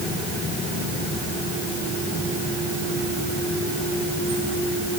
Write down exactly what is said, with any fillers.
(no speech)